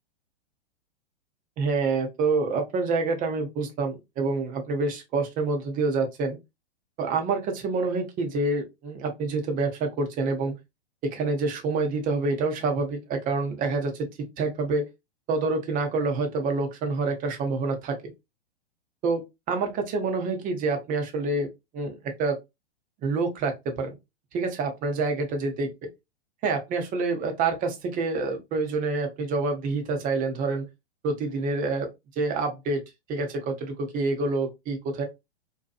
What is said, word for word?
হ্যাঁ, তো আপনার জায়গাটা আমি বুঝলাম এবং আপনি বেশ কষ্টের মধ্য দিয়েও যাচ্ছেন। তো আমার কাছে মনে হয় কি যে উম আপনি যেহেতু ব্যবসা করছেন এবং এখানে যে সময় দিতে হবে এটাও স্বাভাবিক। আ কারণ দেখা যাচ্ছে ঠিকঠাকভাবে তদারকি না করলে হয়তোবা লোকসান হওয়ার একটা সম্ভাবনা থাকে। তো আমার কাছে মনে হয় কি যে আপনি আসলে উম একটা লোক রাখতে পারেন। ঠিক আছে? আপনার জায়গাটা যে দেখবে। হ্যাঁ, আপনি আসলে আ তার কাছ থেকে আ প্রয়োজনে আপনি জবাবদিহিতা চাইলেন। ধরেন প্রতিদিনের অ্যা যে আপডেট, ঠিক আছে? কতটুকু কি এগোলো, কি কোথায়